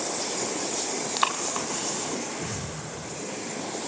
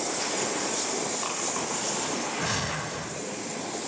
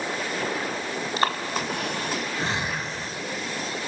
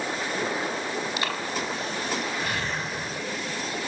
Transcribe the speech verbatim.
(no speech)